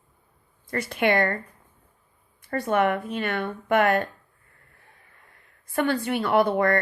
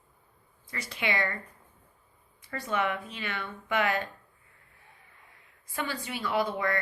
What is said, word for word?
There's care. There's love, you know, but someone's doing all the work.